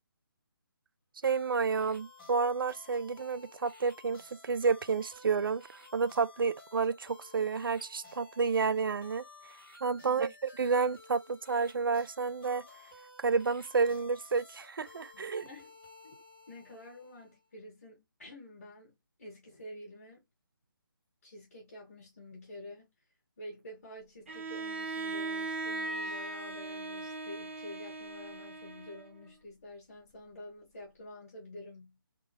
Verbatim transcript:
Şeyma ya, bu aralar sevgilime bir tatlı yapayım, sürpriz yapayım istiyorum. O da tatlıları çok seviyor. Her çeşit tatlıyı yer yani. Ha, bana şöyle güzel bir tatlı tarifi versen de garibanı sevindirsek. Ne kadar romantik birisin. Ben eski sevgilime cheesecake yapmıştım bir kere. Ve ilk defa cheesecake'i onun için denemiştim. Ve bayağı beğenmişti. İlk kez yapmama rağmen çok güzel olmuştu. İstersen sana da nasıl yaptığımı anlatabilirim.